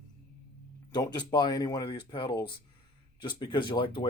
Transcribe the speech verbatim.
Don't just buy any one of these pedals just because you like the way